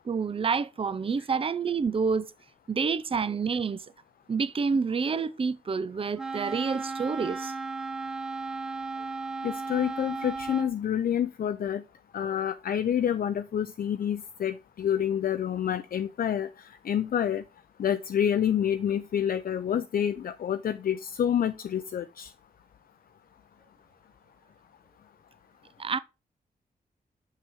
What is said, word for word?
to life for me, suddenly those dates and names became real people with the real stories. Historical fiction is brilliant for that. Uh, I read a wonderful series set during the Roman Empire. Empire that's really made me feel like I was there. The author did so much research.